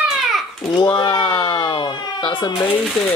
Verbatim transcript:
Wow, that's amazing.